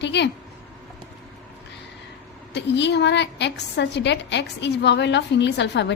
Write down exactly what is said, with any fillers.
ठीक है। तो ये हमारा x such date x is Wavell of English alphabet,